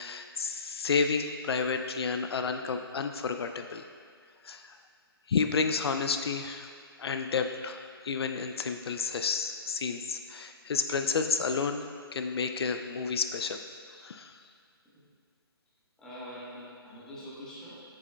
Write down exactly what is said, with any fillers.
Saving Private Ryan are unco- unforgettable. He brings honesty and depth even in simple ses- scenes. His presence alone can make a movie special.